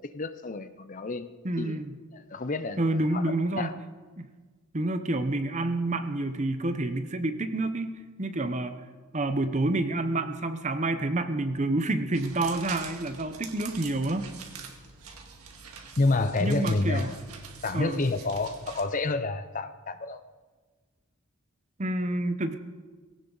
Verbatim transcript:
tích nước xong rồi nó béo lên Ừ. thì nó không biết là Ừ, đúng hoạt đúng động đúng như rồi. nào. Đúng rồi, kiểu mình ăn mặn nhiều thì cơ thể mình sẽ bị tích nước ý. Như kiểu mà ờ, buổi tối mình ăn mặn xong sáng mai thấy mặt mình cứ phình phình to ra ấy, là do tích nước nhiều á. Nhưng mà cái Nhưng việc mà mình kiểu à, giảm ờ, nước đi nó có nó có dễ hơn là giảm giảm mỡ không? ừm, thực